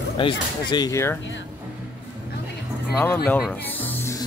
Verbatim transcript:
Is, is he here? Yeah. Mama Melrose.